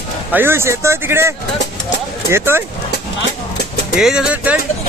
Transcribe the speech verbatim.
आयुष येतोय तिकडे येतोय हे चल